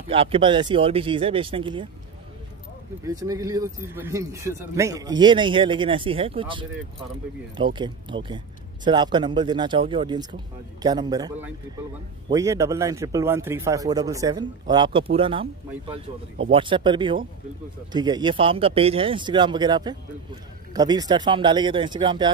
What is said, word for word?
आपके पास ऐसी और भी चीज़ है बेचने के लिए? बेचने के लिए तो चीज़ बनी नहीं है सर। नहीं ये नहीं है, लेकिन ऐसी है कुछ? हाँ, मेरे फार्म पे भी है। ओके ओके सर, आपका नंबर देना चाहोगे ऑडियंस को? हाँ जी। क्या नंबर है? डबल नाइन ट्रिपल वन वही है, double nine triple one three five four double seven. और आपका पूरा नाम? महिपाल चौधरी। और व्हाट्सएप पर भी हो? बिल्कुल सर। ठीक है, ये फार्म का पेज है इंस्टाग्राम वगैरह पे? बिल्कुल। कबीर स्टड फार्म डालेंगे तो इंस्टाग्राम पे